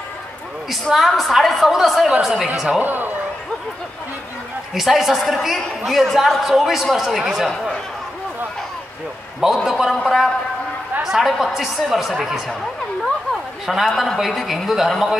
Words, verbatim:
इस्लाम साढे चौध सय वर्षदेखि छ हो। ईसाई संस्कृति दुई हजार चौबीस वर्षदेखि छ। बौद्ध परम्परा साढे पच्चीस सय वर्षदेखि छ। सनातन वैदिक हिन्दू धर्मको